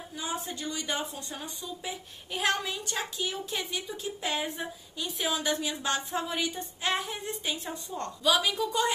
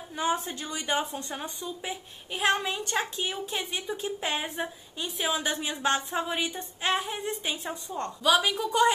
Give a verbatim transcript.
Nossa, diluída ela funciona super. E realmente aqui o quesito que pesa em ser uma das minhas bases favoritas é a resistência ao suor. Vou vir com o corretor